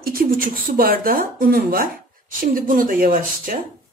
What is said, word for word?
iki buçuk su bardağı unum var. Şimdi bunu da yavaşça